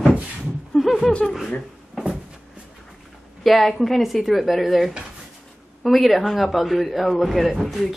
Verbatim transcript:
Yeah, I can kind of see through it better there. When we get it hung up, I'll do it. I'll look at it through the